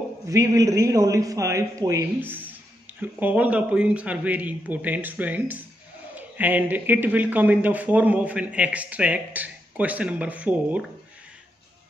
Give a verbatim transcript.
we will read only five poems, and all the poems are very important, students, and it will come in the form of an extract. Question number four.